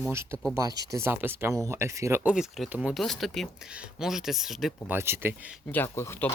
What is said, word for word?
Можете побачити запис прямого ефіру у відкритому доступі. Можете завжди побачити. Дякую, хто